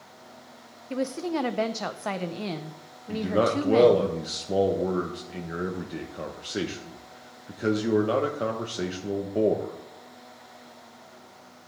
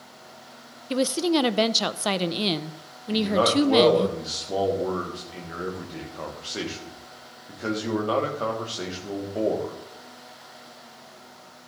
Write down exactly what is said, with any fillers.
He was sitting on a bench outside an inn when he heard two men. Do not dwell on these small words in your everyday conversation, because you are not a conversational bore.